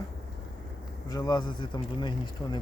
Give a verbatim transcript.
вже лазити там до них ніхто не